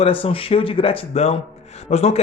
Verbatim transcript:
coração cheio de gratidão. Nós não queremos